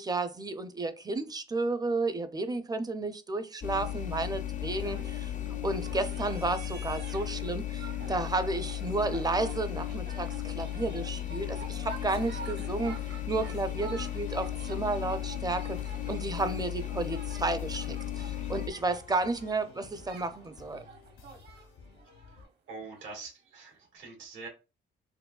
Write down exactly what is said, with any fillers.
ja sie und ihr Kind störe. Ihr Baby könnte nicht durchschlafen, meinetwegen. Und gestern war es sogar so schlimm, da habe ich nur leise nachmittags Klavier gespielt. Also ich habe gar nicht gesungen, nur Klavier gespielt auf Zimmerlautstärke und die haben mir die Polizei geschickt. Und ich weiß gar nicht mehr, was ich da machen soll. Oh, das klingt sehr